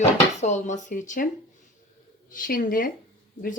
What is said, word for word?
gölgesi olması için. Şimdi güzel